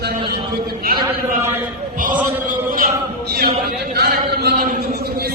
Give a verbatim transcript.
కార్యక్రమాలు